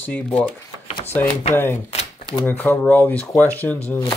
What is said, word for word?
C book. Same thing. We're going to cover all these questions in the